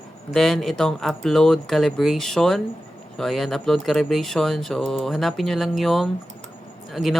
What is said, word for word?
Then, itong upload calibration. So, ayan, upload calibration. So, hanapin nyo lang yung uh, ginawa